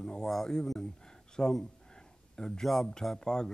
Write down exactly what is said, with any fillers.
in a while, even in some uh, job typography.